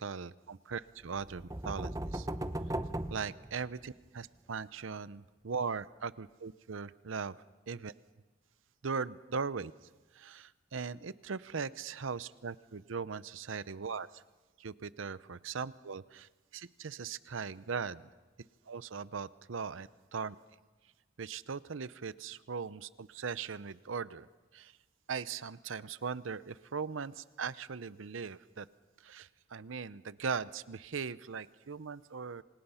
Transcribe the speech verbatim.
style compared to other mythologies. Like everything has function, war, agriculture, love, even door- doorways. And it reflects how structured Roman society was. Jupiter, for example, isn't just a sky god, it's also about law and authority, which totally fits Rome's obsession with order. I sometimes wonder if Romans actually believe that, I mean, the gods behave like humans or